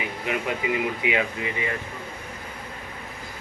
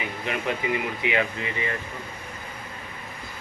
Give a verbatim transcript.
ગણપતિની મૂર્તિ આપ જોઈ રહ્યા છો.